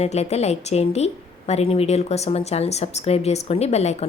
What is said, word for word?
నచ్చినట్లయితే లైక్ చేయండి. మరిన్ని వీడియోల కోసం మన ఛానల్ సబ్స్క్రైబ్ చేసుకోండి. Bell icon